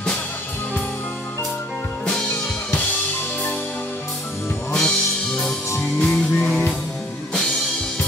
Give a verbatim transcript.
Watch the T V.